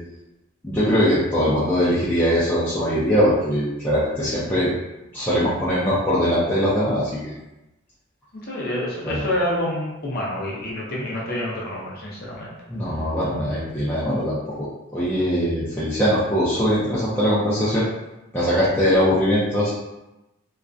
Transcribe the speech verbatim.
Yo creo que todo el mundo elegiría eso en su mayoría porque claramente siempre solemos ponernos por delante de los demás, así que Sí, eso, eso es algo humano y, y no tiene, y no tiene otro nombre, sinceramente. no, para nada, y no tiene nada de malo tampoco. Oye, Feliciano, estuvo súper interesante la conversación. Me sacaste del aburrimiento.